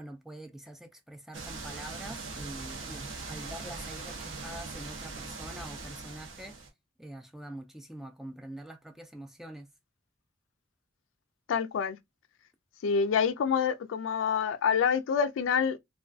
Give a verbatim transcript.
no puede quizás expresar con palabras y, y al verlas ahí reflejadas en otra persona o personaje, eh, ayuda muchísimo a comprender las propias emociones. Tal cual. Sí, y ahí como, como hablabas tú, al final